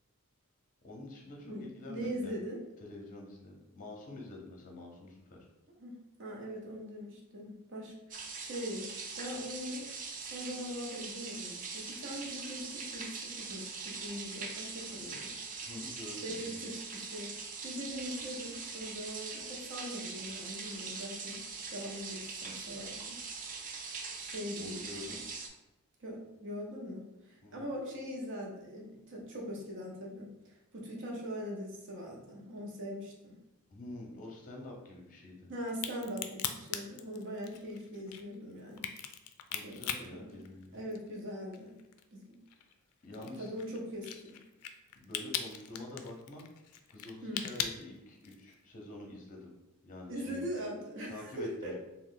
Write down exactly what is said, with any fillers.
Onun dışında çok Ne ilgilenmedim ya izledin? televizyon dizilerine. Masum izledim mesela, Masum Süper. Ha evet onu demiştim. Baş şey ben onu son zamanlarda izlemedim. Bir tane bir dizisi dizisi çıkmış. Bizim zaten çok önemli. Hı hı, gördüm onu da. Dedektif bir şey. Bir de izledim son zamanlarda çok sarmadım yani bilmiyorum. Belki devam edeceksin seversin. Şey Onu değil. gördüm. Gö- gördün mü? Hı hı. Ama bak şeyi izledim. Çok eskiden tabii. Bu Türkan Şoray dizisi vardı. Onu sevmiştim. Hmm, o stand-up gibi bir şeydi. Ha stand-up yapmıştı. Onu bayağı keyifli izliyordum yani. O güzel ya, benim bildiğim. Evet güzeldi. Yalnız tabii o çok eski. böyle konuştuğuma da bakma. Kızılcık Şerbeti ilk üç sezonu izledim. Yani İzledin artık. takip ettim.